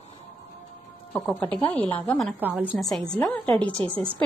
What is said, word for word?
ఒక్కొక్కటిగా ఇలాగా మనకు కావాల్సిన సైజులో రెడీ చేసేసి